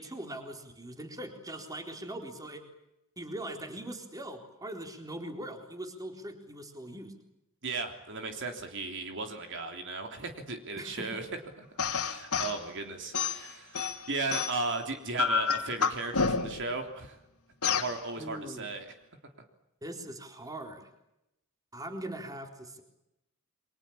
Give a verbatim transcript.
tool that was used and tricked, just like a shinobi. So it, he realized that he was still part of the shinobi world. He was still tricked. He was still used. Yeah, and that makes sense. Like he, he wasn't a god, you know, and it showed. Oh my goodness. Yeah. Uh, do, do you have a, a favorite character from the show? Hard, always hard Ooh, to say. This is hard. I'm gonna have to say